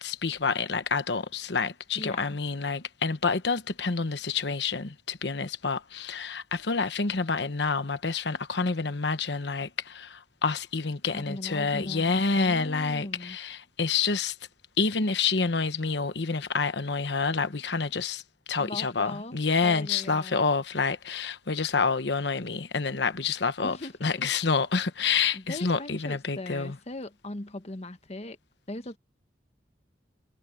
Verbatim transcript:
speak about it like adults. Like, do you yeah. get what I mean? Like, and but it does depend on the situation, to be honest. But I feel like thinking about it now, my best friend, I can't even imagine like us even getting into it. Yeah, like it's just, even if she annoys me or even if I annoy her, like we kind of just tell laugh each other off. yeah oh, and just yeah. laugh it off. Like we're just like, oh, you're annoying me, and then like we just laugh it off. Like it's not it's not even a big though. deal. So unproblematic. Those are